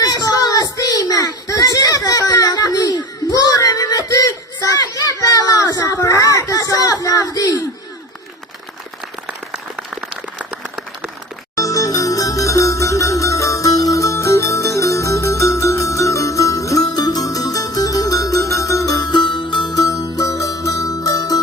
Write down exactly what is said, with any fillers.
Школа стійме, точити поляк мій, бурими мети, саки пелоша, проекта чов навді.